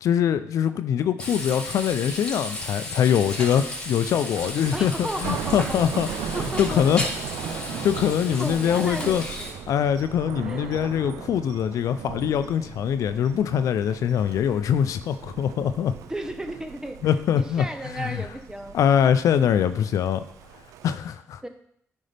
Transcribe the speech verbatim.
就是就是你这个裤子要穿在人身上才才有这个有效果，就是就可能就可能你们那边会更，哎，就可能你们那边这个裤子的这个法力要更强一点，就是不穿在人的身上也有这种效果。对对对对，晒在那儿也不行。哎，晒在那儿也不行。